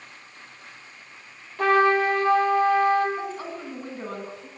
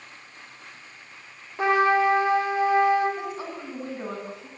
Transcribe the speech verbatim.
Oh, no wonder I'm not here.